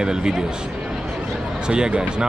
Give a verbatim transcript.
del vídeos. So yeah guys, now